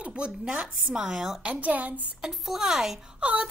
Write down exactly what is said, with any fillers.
would not smile and dance and fly all at